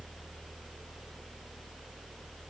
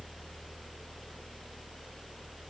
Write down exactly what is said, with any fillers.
(no speech)